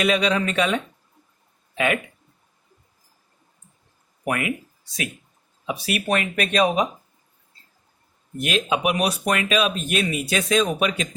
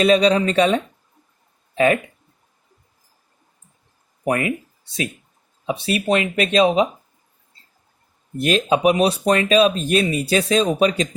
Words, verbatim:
पहले अगर हम निकालें एट पॉइंट सी, अब सी पॉइंट पे क्या होगा, ये अपर मोस्ट पॉइंट है, अब ये नीचे से ऊपर कितना